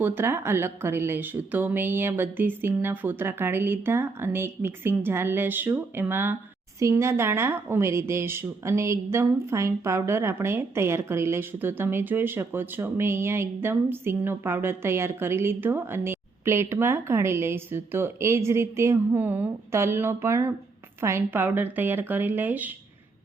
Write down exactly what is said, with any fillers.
ફોતરા અલગ કરી લઈશું. તો મેં અહીંયા બધી સિંગના ફોતરા કાઢી લીધા અને એક મિક્સિંગ જાર લેશું, એમાં સિંગના દાણા ઉમેરી દઈશું અને એકદમ ફાઇન પાવડર આપણે તૈયાર કરી લઈશું. તો તમે જોઈ શકો છો મેં અહીંયા એકદમ સિંગનો પાવડર તૈયાર કરી લીધો અને પ્લેટમાં કાઢી લઈશું. તો એ જ રીતે હું તલનો પણ ફાઇન પાવડર તૈયાર કરી લઈશ.